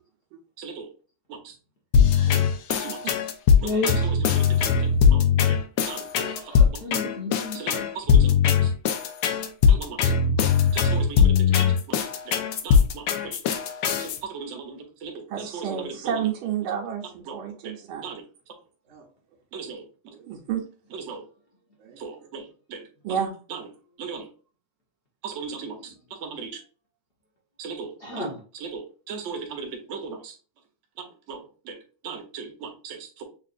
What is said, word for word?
それと、まあ、そういう人もいるんですけど、まあ、それはパスポートじゃないです。まあまあまあ、じゃあそういう人もいるんですけど、まあ、まあ、パスポートじゃない。I say seventeen dollars and forty-two cents. Mm-hmm. Yeah. Oh.